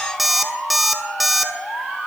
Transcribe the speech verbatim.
(no speech)